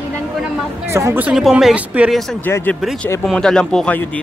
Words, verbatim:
So kung gusto niyo pong ma-experience ang Jeje Bridge, eh pumunta lang po kayo dito.